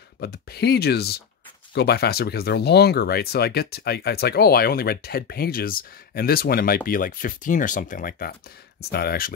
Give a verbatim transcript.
but the pages go by faster because they're longer, right? So I get, to, I, it's like, oh, I only read ten pages, and this one, it might be like fifteen or something like that. It's not actually